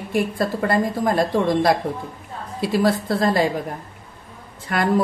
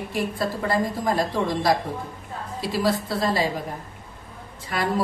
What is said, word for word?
केकचा तुकडा मी तुम्हाला तोडून दाखवते. किती मस्त झालाय बघा, छान.